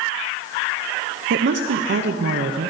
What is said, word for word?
It must be added, moreover,